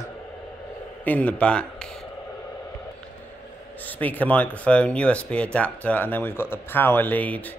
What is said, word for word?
in the back, speaker microphone, U S B adapter, and then we've got the power lead